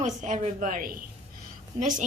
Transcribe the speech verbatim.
with everybody. Miss